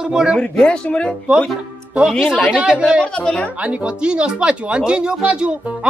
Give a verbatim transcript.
भेष मरे तीन लाईनी आणि तीन वच पाचू आणि तीन येऊ पाचू